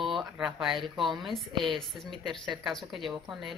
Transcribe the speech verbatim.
Rafael Gómez, este es mi tercer caso que llevo con él.